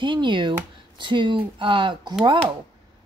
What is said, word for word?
continue to uh, grow.